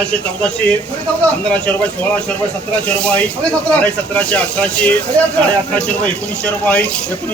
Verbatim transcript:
चौदाशे पंधराशे रुपये सोळाशे रुपये सतराशे रुपये साडे सतराशे अठराशे साडे अठराशे रुपये एकोणीसशे रुपये